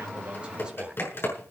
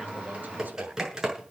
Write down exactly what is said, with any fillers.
Hold on to this back.